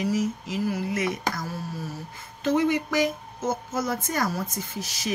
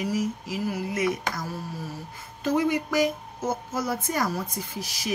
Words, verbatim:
ní inú ilé àwọn ọmọ wọn torí wípé ọpọlọ tí àwọn ti fi ṣe